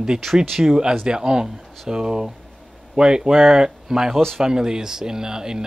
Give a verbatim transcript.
they treat you as their own. So where where my host family is in uh, in